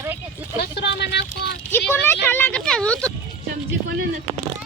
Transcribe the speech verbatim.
કચરો માં નાખો ચીકુ ને કાલા કરતા હું તો સમજી કોને નથી